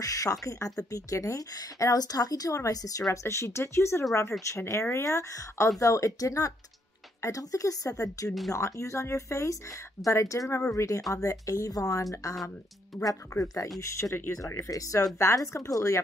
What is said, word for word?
shocking at the beginning, and I was talking to one of my sister reps and she did use it around her chin area, although it did not, I don't think it said that do not use on your face, but I did remember reading on the Avon um, rep group that you shouldn't use it on your face. So that is completely up